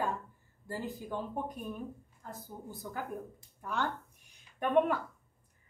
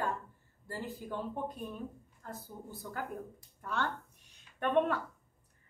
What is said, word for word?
danifica um pouquinho a su, o seu cabelo, tá? Então, vamos lá.